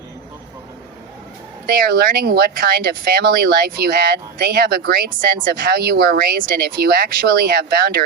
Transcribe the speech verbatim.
They are learning what kind of family life you had, they have a great sense of how you were raised and if you actually have boundaries.